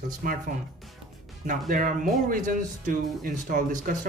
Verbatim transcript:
smartphone. Now there are more reasons to install this custom